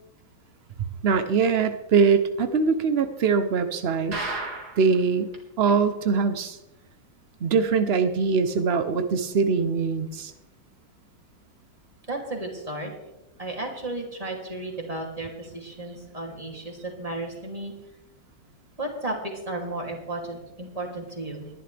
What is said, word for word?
Not yet, but I've been looking at their website. They all to have s- different ideas about what the city needs. That's a good start. I actually tried to read about their positions on issues that matters to me. What topics are more important important to you?